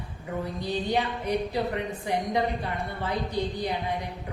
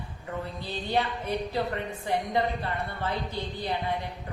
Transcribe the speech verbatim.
drawing area ഏറ്റവും front സെന്ററിൽ കാണുന്ന വൈറ്റ് ഏരിയ ആണ് അതിന്